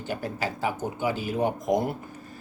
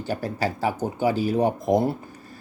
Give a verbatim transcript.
จะเป็นแผ่นตะกรุดก็ดีหรือว่าผง